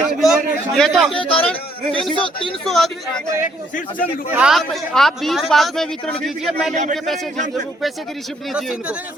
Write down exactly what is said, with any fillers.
कारण तीन सौ तीन सौ आदमी आप आप बीस बाद में वितरण कीजिए, मैंने इनके पैसे पैसे की रिसिप्ट लीजिए इनको।